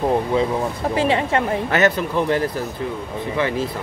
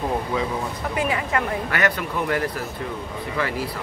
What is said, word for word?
Whoever wants to go. I have some cold medicine too. Okay. She probably needs some.